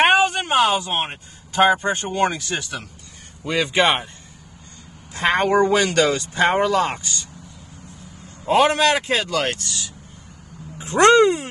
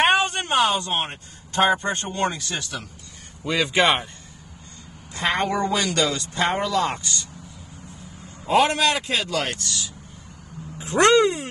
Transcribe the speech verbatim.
thousand miles on it. Tire pressure warning system. We've got power windows, power locks, automatic headlights, cruise.